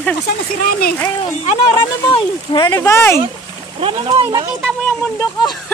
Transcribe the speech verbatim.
Asan na si Rani? Ayun. Ano, Rani Boy? Rani Boy! Rani Boy, nakita mo yung mundo ko.